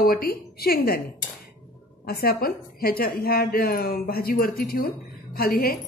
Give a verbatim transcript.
वाटी शेंगदाणे असं आपण ह्याच्या ह्या भाजीवरती ठेवून खाली हे